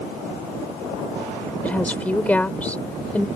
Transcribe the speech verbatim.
It has few gaps and